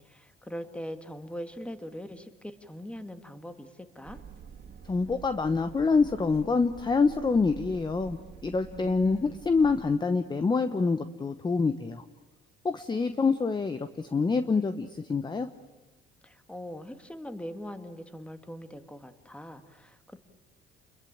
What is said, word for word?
그럴 때 정보의 신뢰도를 쉽게 정리하는 방법이 있을까? 정보가 많아 혼란스러운 건 자연스러운 일이에요. 이럴 땐 핵심만 간단히 메모해 보는 것도 도움이 돼요. 혹시 평소에 이렇게 정리해 본 적이 있으신가요? 어, 핵심만 메모하는 게 정말 도움이 될 것 같아.